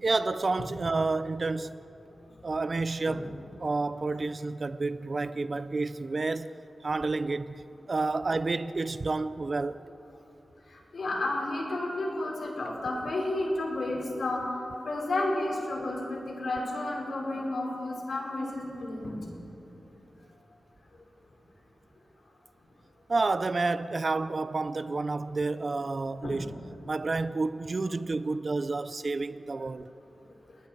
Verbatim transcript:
Yeah, that sounds uh, intense. Uh, I mean, chef uh, politicians could be tricky, but it's ways handling it. Uh, I bet it's done well. Yeah, uh, he totally pulls it off. The way he integrates the present day struggles with the gradual uncovering of his memories is brilliant. Uh, they might have uh, pumped that one off their uh, list. My brain could use it to good as of saving the world.